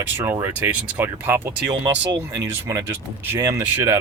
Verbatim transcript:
external rotation. It's called your popliteal muscle, and you just want to just jam the shit out of